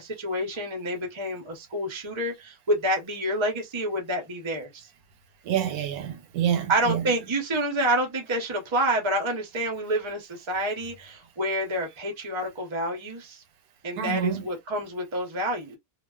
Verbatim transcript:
situation and they became a school shooter, would that be your legacy or would that be theirs? Yeah, yeah, yeah, yeah. I don't yeah. think, you see what I'm saying? I don't think that should apply, but I understand we live in a society where there are patriarchal values, and that is Mm-hmm. what comes with those values.